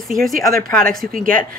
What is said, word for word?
See, here's the other products you can get.